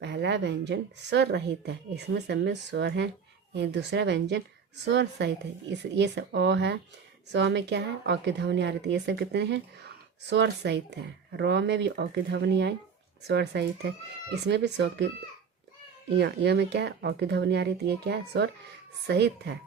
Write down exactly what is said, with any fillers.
पहला व्यंजन स्वर रहित है, इसमें सब में स्वर है। ये दूसरा व्यंजन स्वर सहित है, इस ये सब अ है, स्व में क्या है अ की ध्वनि आ रही थी, ये सब कितने हैं स्वर सहित है। र में भी अ की ध्वनि आई, स्वर सहित है, इसमें भी स्व की य में क्या है अ की ध्वनि आ रही थी, ये क्या है स्वर सहित है।